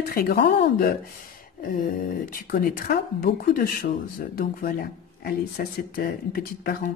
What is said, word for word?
très grande, euh, tu connaîtras beaucoup de choses. Donc voilà, allez, ça c'est une petite parenthèse.